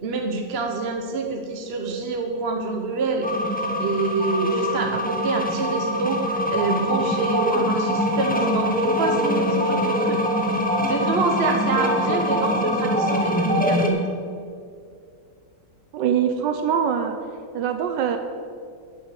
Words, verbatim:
même du quinzième siècle qui surgit au coin d'une ruelle et juste à, à côté un petit resto euh, branché ou un marché super innovant. Tu vois, c'est ce genre de truc. C'est vraiment c'est un c'est un vrai mélange de tradition et de modernité. Oui, franchement, euh, j'adore. euh,